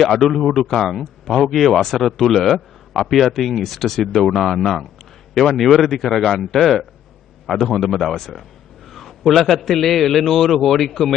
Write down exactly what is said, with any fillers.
අඩුලුහුඩුකම් පහුගිය වසර තුල අපි අතින් ඉෂ්ට සිද්ධ වුණා නම් ඒවා නිවැරදි කරගන්නට අද හොඳම දවස. உலகத்திலே எழுநூறு கோடிக்கும்